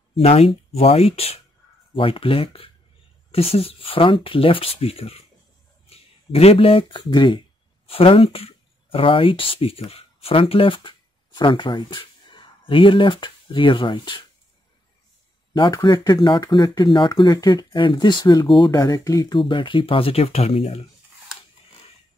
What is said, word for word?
nine white, white black. This is front left speaker. Gray black, gray. Front right speaker. Front left, front right. Rear left, rear right. Not connected, not connected, not connected, and this will go directly to battery positive terminal.